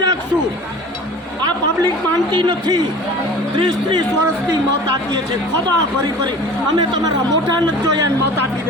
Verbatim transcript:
આ પબ્લિક માનતી નથી. ત્રીસ ત્રીસ વર્ષથી મત આપીએ છીએ, ખભા ભરી ભરી. અમે તમારા મોઢા નથી જોયા મત આપી દે.